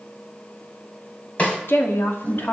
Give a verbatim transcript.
Give me off, I'm tired.